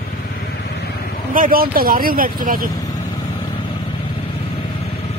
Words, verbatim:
Vai, don't tell, are you right,